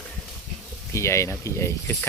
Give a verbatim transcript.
พี่ใหญ่นะพี่ใหญ่คึกคัก